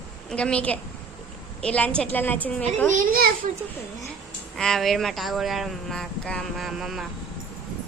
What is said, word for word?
ఇంకా మీకు ఈ లంచ్ ఎట్లా నచ్చింది మీకు? వేడిమాట ఆగోడాడు మా అక్క మా అమ్మమ్మ